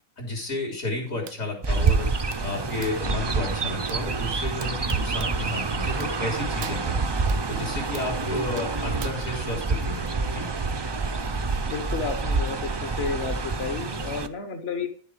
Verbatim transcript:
जिससे शरीर को अच्छा लगता हो और आपके मन को अच्छा लगता हो और उससे जो है कि नुकसान भी ना हो, तो फिर ऐसी चीज़ें करें। तो जिससे कि आप अ, अंदर से स्वस्थ भी रहें। जी। बिल्कुल, आपने बहुत अच्छे से ये बात बताई और ना मतलब ये